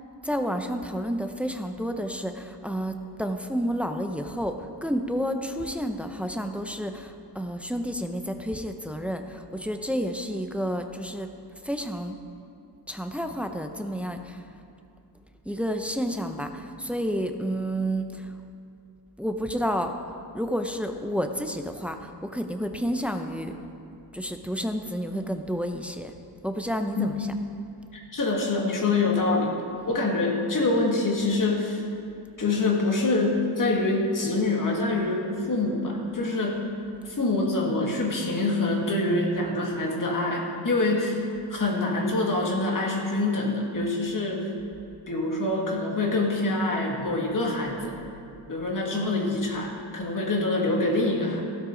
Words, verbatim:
在网上讨论的非常多的是，呃，等父母老了以后，更多出现的好像都是，呃，兄弟姐妹在推卸责任。我觉得这也是一个就是非常常态化的这么样一个现象吧。所以，嗯，我不知道，如果是我自己的话，我肯定会偏向于就是独生子女会更多一些。我不知道你怎么想。是的，是的，你说的有道理。我感觉这个问题其实就是不是在于子女，而在于父母吧，就是父母怎么去平衡对于两个孩子的爱，因为很难做到真的爱是均等的，尤其是比如说可能会更偏爱某一个孩子，比如说那之后的遗产可能会更多的留给另一个孩子。